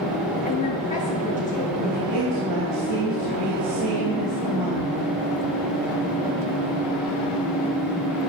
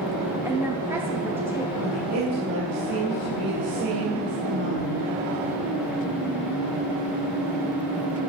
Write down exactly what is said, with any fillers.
And the precedent taken, the intellect seems to be the same as the mind.